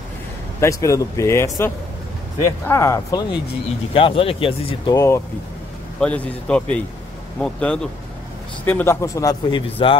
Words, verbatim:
Tá esperando peça, certo? Ah, falando de, de carros, olha aqui a Z Z Top. Olha a Z Z Top aí, montando. O sistema do ar-condicionado foi revisado.